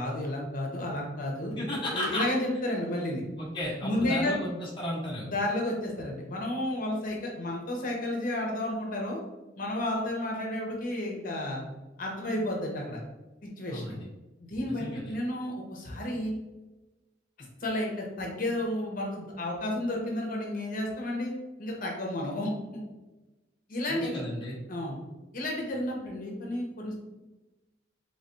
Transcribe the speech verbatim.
కాదు ఇలా కాదు, అలా కాదు. ఇలాగే చెప్తారండి మళ్ళీని. ఓకే. ముందేగా వచ్చేస్తారంటారు. దారిలోకి వచ్చేస్తారండి. మనం వాళ్ళ సైక మనతో సైకాలజీ ఆడదాం అనుకుంటారు. మనం వాళ్ళతో మాట్లాడేటప్పటికి ఇంకా అర్థమైపోద్దండి అక్కడ సిట్యుయేషన్. అవునండి. దీన్ని బట్టి నిజంగానే. నేను ఒక్కోసారి అస్సలు ఇంక తగ్గేది మనకు అవకాశం దొరికిందనుకోండి ఇంకేం చేస్తామండి? ఇంక తగ్గం మనం. అంతే ఇలాంటివి కదండీ! ఆ! ఇలాంటివి జరిగినప్పుడండి కొన్ని కొన్ని